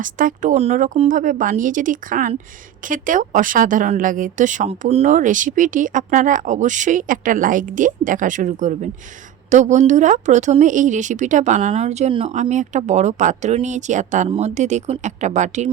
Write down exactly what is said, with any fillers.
Pasta একটু অন্যরকমভাবে বানিয়ে যদি খান খেতেও অসাধারণ লাগে। তো সম্পূর্ণ রেসিপিটি আপনারা অবশ্যই একটা লাইক দিয়ে দেখা শুরু করবেন। তো বন্ধুরা, প্রথমে এই রেসিপিটা বানানোর জন্য আমি একটা বড় পাত্র নিয়েছি আর তার মধ্যে দেখুন একটা বাটির